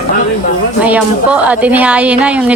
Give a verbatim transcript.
Ayan po, at inihayin na yung